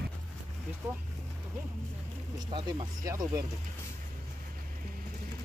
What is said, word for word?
¿Listo? Está demasiado verde.